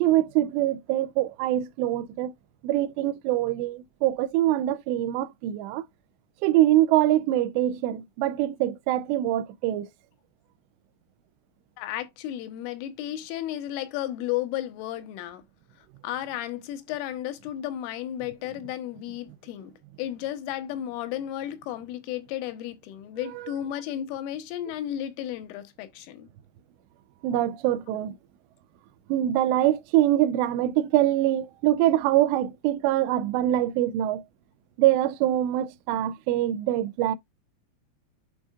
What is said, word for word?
She would sit with their ho- eyes closed, breathing slowly, focusing on the flame of Diya. She didn't call it meditation, but it's exactly what it is. Actually, meditation is like a global word now. Our ancestor understood the mind better than we think. It's just that the modern world complicated everything with too much information and little introspection. That's so true. The life changed dramatically. Look at how hectic our urban life is now. There are so much traffic, deadlines,